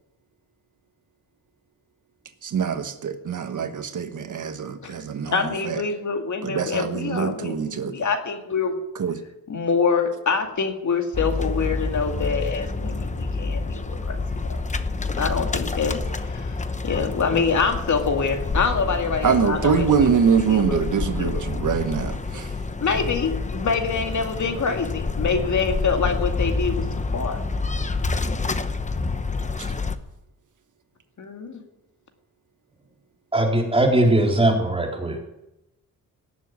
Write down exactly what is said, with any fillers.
It's not a sta- not like a statement as a as a known I mean, fact, we, we but women, that's how and we we are. look to We, each other. we, I think we're Cause more. I think we're self-aware to know that as women we can deal with crazy stuff. Because I don't think that. Yeah, well, I mean, I'm self-aware. I don't know about everybody I else. know I know three we women in this room that disagree with you right now. maybe, maybe they ain't never been crazy. Maybe they ain't felt like what they did was too far. Mhm. I give I give you an example right quick.